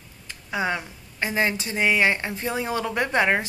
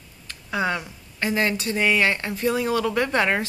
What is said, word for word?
Um, and then today I, I'm feeling a little bit better,